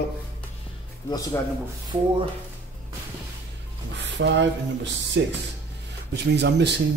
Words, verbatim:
We also got number four, number five, and number six, which means I'm missing